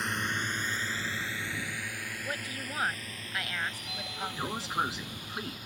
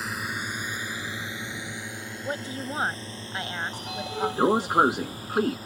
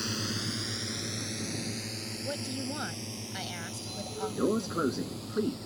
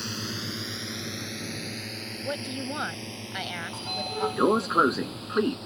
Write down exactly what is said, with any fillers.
What do you want? I asked with awkward. Doors closing, please.